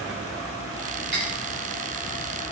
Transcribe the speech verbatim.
(no speech)